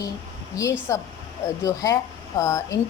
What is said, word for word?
ये सब जो है इनके